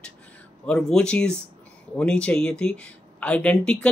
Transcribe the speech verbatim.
और वो चीज़ होनी चाहिए थी। आइडेंटिकल